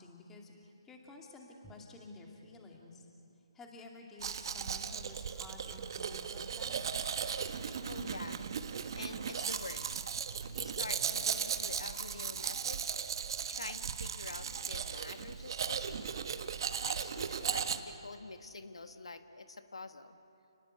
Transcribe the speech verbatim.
because you're constantly questioning their feelings. Have you ever dated someone who was caught in feelings like Oh, yeah. And it's the worst. You start listening to every little message, trying to figure out if they're mad or just confused. It's like they both mix signals like it's a puzzle.